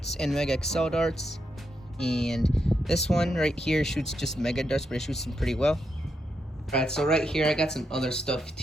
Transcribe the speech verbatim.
and Mega Excel darts. And this one right here shoots just Mega darts, but it shoots them pretty well. Alright, so right here I got some other stuff